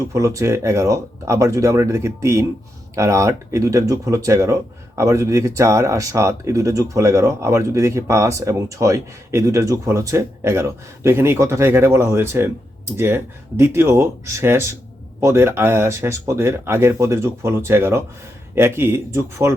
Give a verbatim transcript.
যোগফল হচ্ছে এগারো। আবার যদি আমরা এটা দেখি তিন আর আট, এই দুইটার যোগফল হচ্ছে এগারো। আবার যদি দেখি চার আর সাত, এই দুইটার যোগফল এগারো। আবার যদি দেখি পাঁচ এবং ছয়, এই দুইটার যোগফল হচ্ছে এগারো। তো এখানে এই কথাটা এখানে বলা হয়েছে যে দ্বিতীয় শেষ পদের শেষ পদের আগের পদের যোগফল হচ্ছে এগারো। একই যোগফল